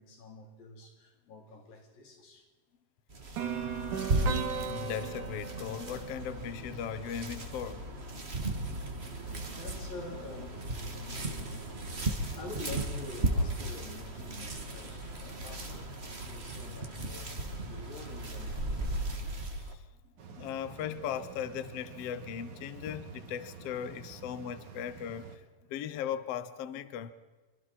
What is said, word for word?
some of those more complex dishes. That's a great call. What kind of dishes are you aiming for? That's, uh, uh, I would love to ask you Uh, fresh pasta is definitely a game changer. The texture is so much better. Do you have a pasta maker?